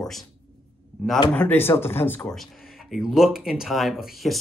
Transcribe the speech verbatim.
course, not a modern day self-defense course, a look in time of history.